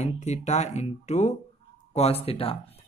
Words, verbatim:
sin theta into cos theta.